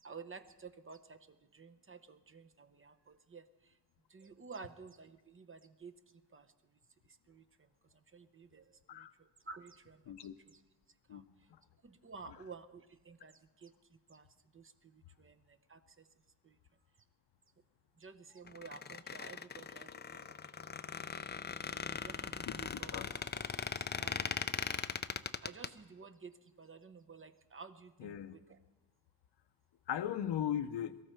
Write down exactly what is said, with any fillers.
I would like to talk about types of the dream, types of dreams that we have. But yes, do you who are those that you believe are the gatekeepers to the, to the spirit realm? Because I'm sure you believe there's a spiritual spirit realm that controls the physical. So who, do- who are who are who do you think are the gatekeepers to those spirit realm, like access to the spirit realm? Just the same way our country, every country has its own I just use the word gatekeepers. I don't know, but like, how do you think? Yeah. Like, I don't know if they